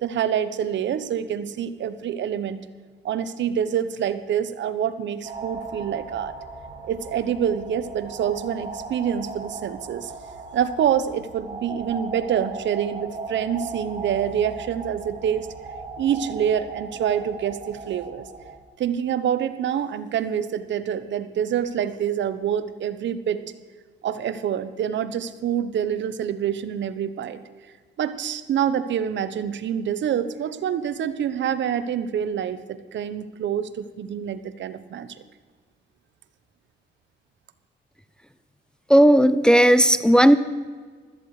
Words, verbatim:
that highlights a layer so you can see every element. Honestly, desserts like this are what makes food feel like art. It's edible, yes, but it's also an experience for the senses. And of course, it would be even better sharing it with friends, seeing their reactions as they taste each layer and try to guess the flavors. Thinking about it now, I'm convinced that, that, that desserts like these are worth every bit of effort. They're not just food, they're little celebration in every bite. But now that we have imagined dream desserts, what's one dessert you have had in real life that came close to feeling like that kind of magic? Oh, there's one